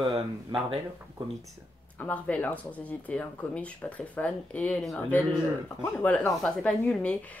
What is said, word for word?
Euh, Marvel ou comics? Un Marvel, hein, sans hésiter. Un comics, je suis pas très fan. Et les Marvel. Euh, par contre, voilà. Non, enfin, c'est pas nul, mais